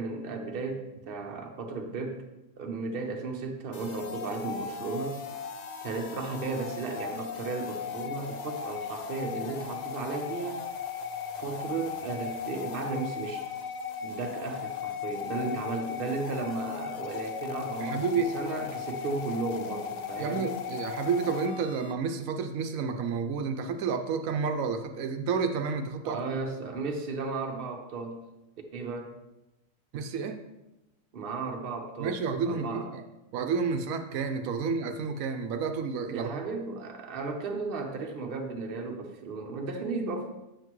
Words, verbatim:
من البداية بتاع فترة بيب، من بداية ألفين وستة وأنت محطوط عليك من برشلونة، كانت راحة جاية بس لأ يعني أكترية لبرشلونة. الفترة الحرفية اللي أنت حطيت عليك فيها فترة بعد ما ميسي مشي، ده آخرك حرفيا، ده اللي أنت عملته، ده اللي أنت لما ولكن أربع حبيبي سنة كسبتهم كلهم برضه. يا ابني يا حبيبي، طب انت لما ميسي فترة ميسي لما كان موجود انت خدت الابطال كام مرة؟ ولا خدت الدوري؟ تمام، انت خدته اه يا اسطى، ميسي ده معاه أربع أبطال. إيه بقى؟ ميسي ايه؟ معاه أربع ماشي، أبطال واخدينهم أربعة. واخدينهم من سنة كام؟ انتوا واخدينهم من ألفين وكام؟ بدأتوا ال- يا لما حبيبي أنا بتكلم على التاريخ المجاب بين الريال وبرشلونة، ما تدخلنيش بقى